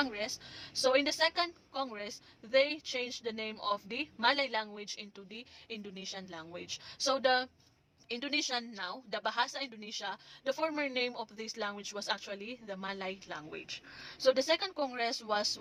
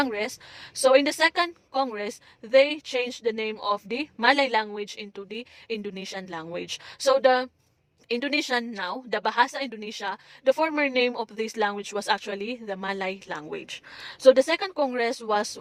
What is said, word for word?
Congress. So in the second Congress, they changed the name of the Malay language into the Indonesian language. So the Indonesian now, the Bahasa Indonesia, the former name of this language was actually the Malay language. So the second Congress was